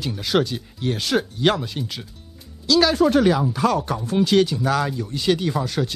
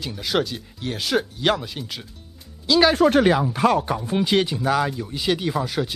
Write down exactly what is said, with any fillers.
景的设计也是一样的性质。应该说这两套港风街景呢，有一些地方设计